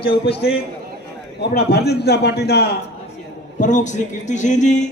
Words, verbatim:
ઉપસ્થિત આપણા ભારતીય જનતા પાર્ટીના પ્રમુખ શ્રી કીર્તિસિંહજી